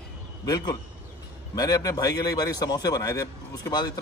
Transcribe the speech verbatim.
बिल्कुल, मैंने अपने भाई के लिए एक बार समोसे बनाए थे, उसके बाद इतना